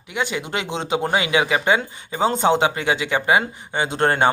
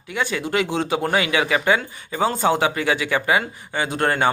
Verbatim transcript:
ঠিক আছে, দুটোই গুরুত্বপূর্ণ, ইন্ডিয়ার ক্যাপ্টেন এবং সাউথ আফ্রিকার যে ক্যাপ্টেন, দুটোর নাম